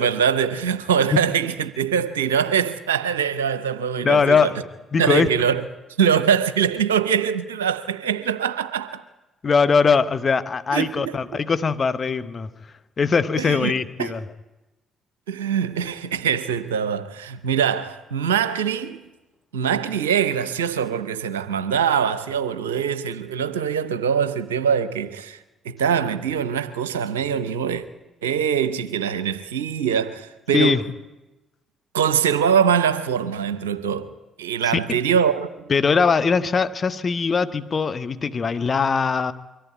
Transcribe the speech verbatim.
¿Verdad? De, ¿verdad? De que te tiró esa. De, no, esa fue muy No, no, dijo de que esto. los lo brasileños vienen de la selva. No, no, no. O sea, hay cosas, hay cosas para reírnos. Esa es, esa es buenísima. Ese estaba. Mira, Macri, Macri es gracioso porque se las mandaba, hacía boludez. El, el otro día tocaba ese tema de que estaba metido en unas cosas medio nivel. Eche, que las energías, pero Sí, conservaba más la forma dentro de todo. Y el sí. anterior, Pero era, era ya, ya se iba, tipo, eh, viste que bailaba.